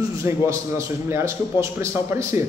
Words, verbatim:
dos negócios das transações imobiliárias que eu posso prestar o parecer.